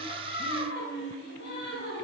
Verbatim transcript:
(no speech)